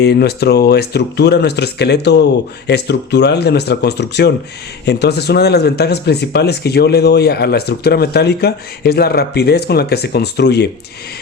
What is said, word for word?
nuestra estructura, nuestro esqueleto estructural de nuestra construcción. Entonces, una de las ventajas principales que yo le doy a, a la estructura metálica es la rapidez con la que se construye.